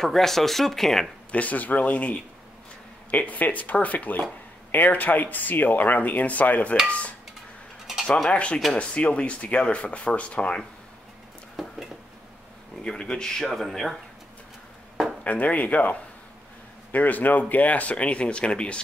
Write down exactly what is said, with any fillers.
Progresso soup can. This is really neat. It fits perfectly. Airtight seal around the inside of this. So I'm actually going to seal these together for the first time. Give it a good shove in there. And there you go. There is no gas or anything that's going to be escaping.